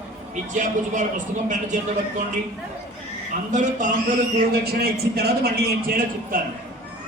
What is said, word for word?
విద్యా భుజవాళ్ళ పుస్తకం పెద్ద చేతిలో పట్టుకోండి. అందరూ తాంబూలం గురుదక్షిణ ఇచ్చిన తర్వాత మళ్ళీ ఏం చేయాలో చెప్తాను.